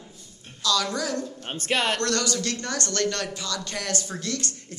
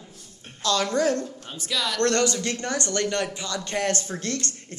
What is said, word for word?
I'm Rim. I'm Scott. We're the hosts of Geek Nights, a late night podcast for geeks. If